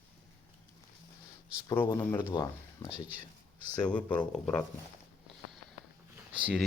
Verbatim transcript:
Спроба номер два. Значить, все випаров обратно. Всі